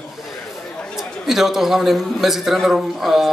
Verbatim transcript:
Ide o to hlavne medzi trénerom a